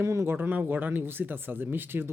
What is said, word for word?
এমন ঘটনাও ঘটানি উচিত আছে যে মিষ্টির